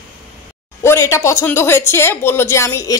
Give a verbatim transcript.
ওর এটা পছন্দ হয়েছে, বলল যে আমি